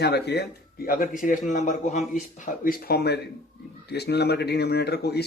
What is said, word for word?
ध्यान रखिए कि अगर किसी रेशनल नंबर को हम इस इस फॉर्म में रेशनल नंबर के डिनोमिनेटर को इस